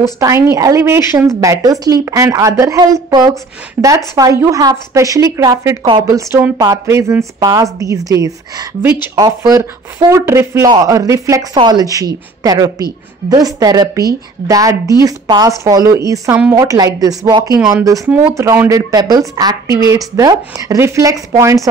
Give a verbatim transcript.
tiny elevations, better sleep and other health perks. That's why you have specially crafted cobblestone pathways in spas these days, which offer foot reflexology therapy. This therapy that these spas follow is somewhat like this. Walking on the smooth rounded pebbles activates the reflex points